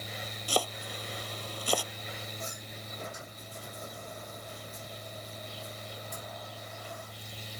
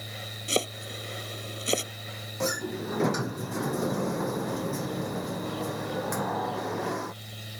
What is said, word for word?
(no speech)